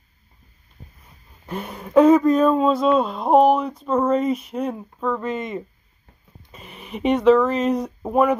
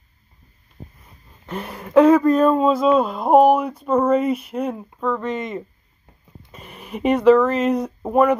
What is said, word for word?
A B M was a whole inspiration for me. He's the reason, one of the